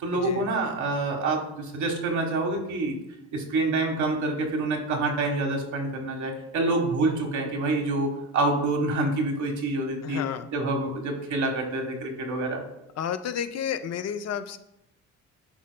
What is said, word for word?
तो लोगों को जी। ना अ, आप सजेस्ट करना चाहोगे कि स्क्रीन टाइम कम करके फिर उन्हें कहाँ टाइम ज़्यादा स्पेंड करना चाहिए? या लोग भूल चुके हैं कि भाई जो आउटडोर नाम की भी कोई चीज़ होती थी, हाँ। जब हम जब खेला करते थे क्रिकेट वगैरह? अ, तो देखिए मेरे हिसाब से